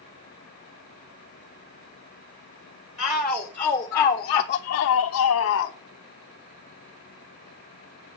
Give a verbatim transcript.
Ow! Ow! Ow! Ow! Ow! Ow!